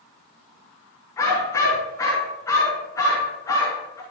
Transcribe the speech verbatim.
(no speech)